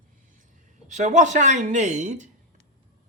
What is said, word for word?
So what I need